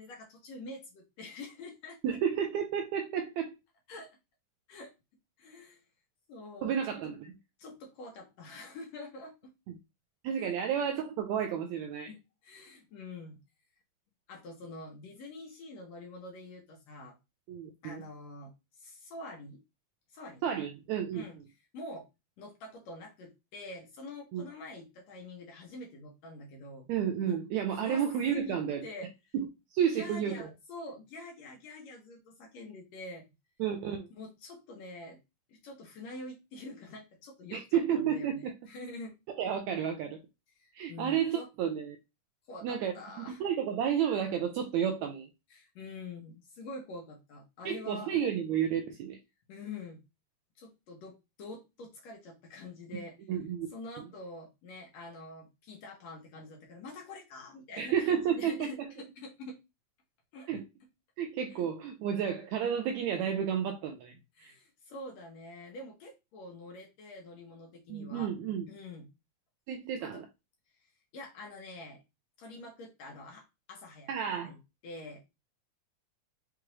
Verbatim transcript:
でだから途中目つぶって飛べなかったんだね。ちょっと怖かった確かにあれはちょっと怖いかもしれない。うん。あとそのディズニーシーの乗り物で言うとさ、うん、あのソアリーソアリーソアリー、うんうん、もう乗ったことなくって、そのこの前行ったタイミングで初めて乗ったんだけど、うんうん、いやもうあれも浮遊感だよね。終始浮遊感。そうギャーギャーギャーギャーずっと叫んでて、うんうん、もうちょっとね。ちょっと船酔いっていうかなんかちょっと酔っちゃったんだよね。いやわかるわかる、うん。あれちょっとね、怖かった。なんか高いとこ大丈夫だけどちょっと酔ったもん。うん、すごい怖かった。あれは結構左右にも揺れるしね。うん、ちょっとどどっと疲れちゃった感じで、うんうん、その後ねあのピーターパンって感じだったからまたこれかみたいな感じで。結構もうじゃあ体的にはだいぶ頑張ったんだね。そうだね。でも結構乗れて乗り物的には。うんうん。うん。言ってたんだ。いやあのね取りまくったあの朝早くに行って